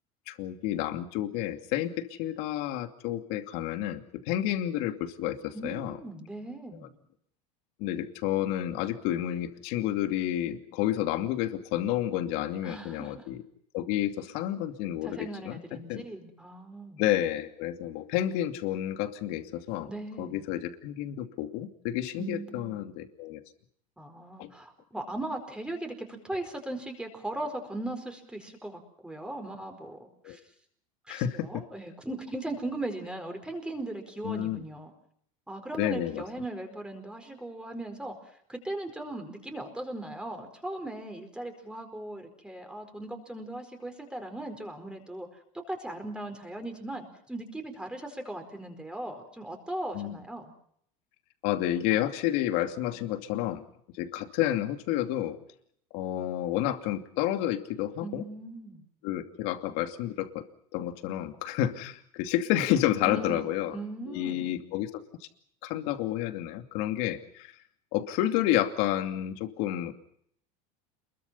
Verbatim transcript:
저기 남쪽에 세인트 킬다 쪽에 가면은 그 펭귄들을 볼 수가 있었어요. 음 그래 네. 가지고 근데 이제 저는 아직도 의문인 게 그 친구들이 거기서 남극에서 건너온 건지 아니면 그냥 어디 거기서 사는 건지는 자생하는 모르겠지만 하여튼 애들인지? 아. 네. 그래서 뭐 펭귄 존 같은 게 있어서 네. 거기서 이제 펭귄도 보고 되게 음. 신기했던 네 경험이었습니다. 아. 뭐 아마 대륙이 이렇게 붙어 있었던 시기에 걸어서 건넜을 수도 있을 것 같고요. 아마 뭐 네. 글쎄요. 예. 궁 굉장히 궁금해지는 우리 펭귄들의 음. 기원이군요. 아 그러면은 네네. 이렇게 맞습니다. 여행을 멜버른도 하시고 하면서 그때는 좀 느낌이 어떠셨나요? 처음에 일자리 구하고 이렇게 아 돈 걱정도 하시고 했을 때랑은 좀 아무래도 똑같이 아름다운 자연이지만 좀 느낌이 다르셨을 것 같았는데요. 좀 음. 어떠셨나요? 아 네. 이게 확실히 말씀하신 것처럼 이제 같은 호주여도 어 워낙 좀 떨어져 있기도 하고 음. 그 제가 아까 말씀드렸던 던 것처럼 그 그 식생이 좀 음음. 다르더라고요. 음. 이 거기서 서식한다고 해야 되나요? 그런 게 어 풀들이 약간 쪼끔